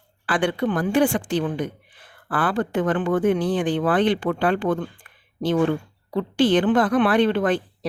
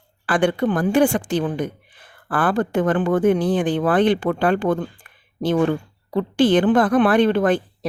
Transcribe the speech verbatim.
அதற்கு மந்திர சக்தி உண்டு. ஆபத்து வரும்போது நீ அதை வாயில் போட்டால் போதும், நீ ஒரு குட்டி எறும்பாக மாறிவிடுவாய்